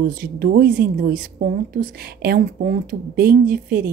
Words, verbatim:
de dois em dois pontos, é um ponto bem diferente.